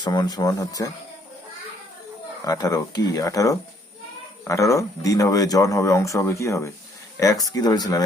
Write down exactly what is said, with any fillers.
সমান সমান হচ্ছে আঠারো। কি আঠারো? আঠারো দিন হবে, জন হবে, অংশ হবে, কি হবে? এক্স কি ধরেছিলাম?